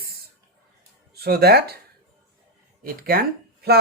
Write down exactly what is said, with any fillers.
so that it can